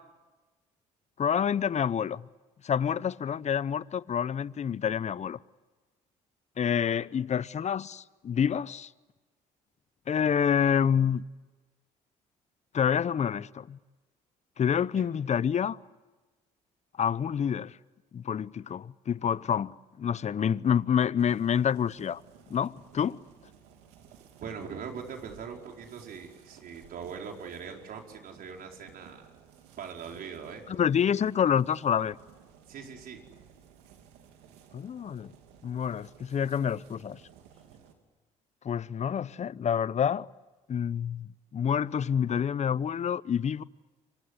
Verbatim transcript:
Probablemente a mi abuelo. O sea, muertas, perdón, que hayan muerto, probablemente invitaría a mi abuelo. Eh, y personas vivas. Eh, te voy a ser muy honesto. Creo que invitaría a algún líder político, tipo Trump. No sé, me, me, me, me entra curiosidad. ¿No? ¿Tú? Bueno, primero ponte a pensar un poquito si, si tu abuelo apoyaría a Trump, si no sería una cena para el olvido, ¿eh? Ah, pero tiene que ser con los dos a la vez. Sí, sí, sí. Ah, vale. Bueno, es que eso ya cambia las cosas. Pues no lo sé, la verdad. mm, Muertos invitaría a mi abuelo y vivo